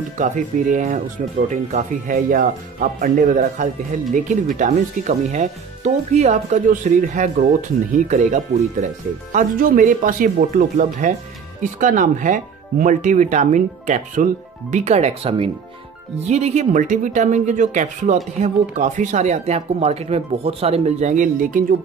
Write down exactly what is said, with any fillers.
काफ़ी पी रहे हैं, उसमें प्रोटीन काफ़ी है, या आप अंडे वगैरह खा लेते हैं लेकिन विटामिन की कमी है, तो भी आपका जो शरीर है ग्रोथ नहीं करेगा पूरी तरह से। आज जो मेरे पास ये बोतल उपलब्ध है इसका नाम है मल्टीविटामिन कैप्सूल बिकाडेक्सामिन। ये देखिए मल्टीविटामिन के जो कैप्सूल आते हैं वो काफ़ी सारे आते हैं, आपको मार्केट में बहुत सारे मिल जाएंगे, लेकिन जो